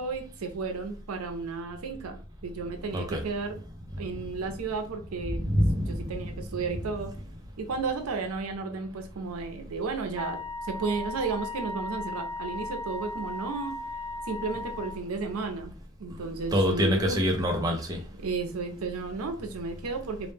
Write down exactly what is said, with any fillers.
y se fueron para una finca. Y yo me tenía okay. que quedar en la ciudad porque pues, yo sí tenía que estudiar y todo. Y cuando eso todavía no había un orden, pues como de, de bueno, ya se puede, o sea, digamos que nos vamos a encerrar. Al inicio todo fue como no, simplemente por el fin de semana. Entonces, todo tiene que seguir normal, sí. Eso, entonces yo no, pues yo me quedo porque